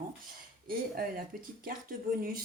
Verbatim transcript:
Et euh, la petite carte bonus.